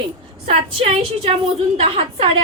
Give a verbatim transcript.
सातशे ऐंशीच्या मोजून दहा साड्या